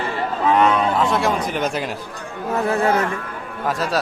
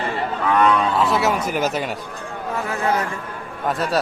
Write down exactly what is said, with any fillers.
আশা কেমন ছিল বেচা কেনার? পাঁচ হাজার।